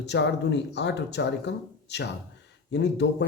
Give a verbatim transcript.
चार दूनी आठ और चार एकम चार, यानी दो